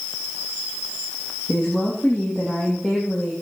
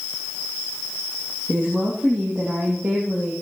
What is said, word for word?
It is well for you that I am favorably